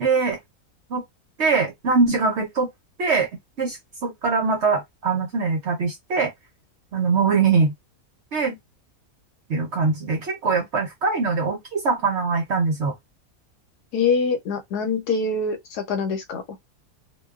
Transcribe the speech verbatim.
で、取って、何日かかけて取って、で、そこからまた、あの、船に旅して、あの、潜りに行って、っていう感じで、結構やっぱり深いので、大きい魚がいたんですよ。えー、な、なんていう魚ですか？